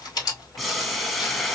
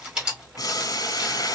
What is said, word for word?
(no speech)